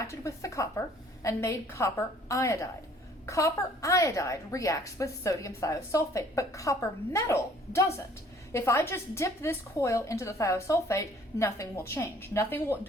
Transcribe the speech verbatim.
reacted with the copper and made copper iodide. Copper iodide reacts with sodium thiosulfate, but copper metal doesn't. If I just dip this coil into the thiosulfate, nothing will change. Nothing will,